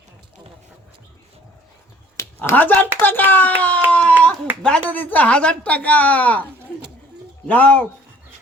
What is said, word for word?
হাজার টাকা দাদা দিচ্ছে হাজার টাকা যাও